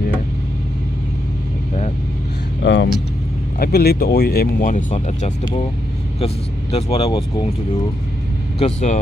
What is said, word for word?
here, like that. Um, I believe the O E M one is not adjustable, because that's what I was going to do. Because uh,